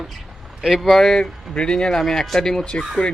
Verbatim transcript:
এবারে ব্রিডিংয়ের আমি একটা ডিমও চেক করে